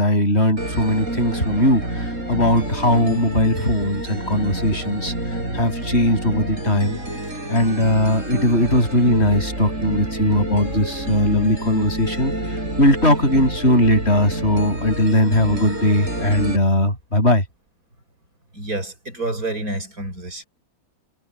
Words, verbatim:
I learned so many things from you about how mobile phones and conversations have changed over the time. And uh, it, it was really nice talking with you about this uh, lovely conversation. We'll talk again soon later. So until then, have a good day and uh, bye bye. Yes, it was very nice conversation.